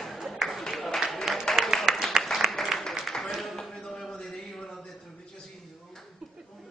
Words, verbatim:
Quello che mi dovevo dire io l'ho detto invece sì.